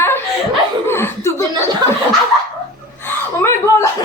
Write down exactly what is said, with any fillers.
Tugon na lang. Oh my God!